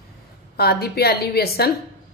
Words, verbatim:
आधी प्याली बेसन,